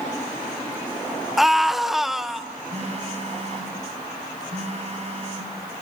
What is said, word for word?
(no speech)